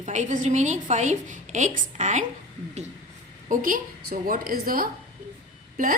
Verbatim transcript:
five is remaining, five, x and d. Okay, so what is the plus?